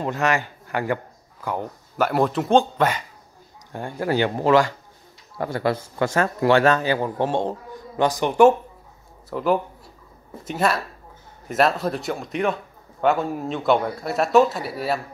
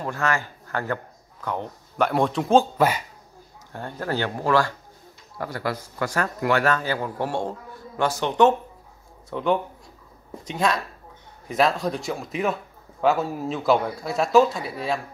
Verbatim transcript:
một hai hàng nhập khẩu loại một Trung Quốc về. Đấy, rất là nhiều mẫu loa bác có thể quan, quan sát. Ngoài ra em còn có mẫu loa sâu top sâu top chính hãng thì giá nó hơi được triệu một tí thôi. Các bác có nhu cầu về các giá tốt thay điện cho em